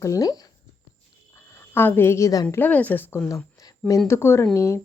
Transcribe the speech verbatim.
ముక్కల్ని ఆ వేగి దాంట్లో వేసేసుకుందాం. మెంతికూరని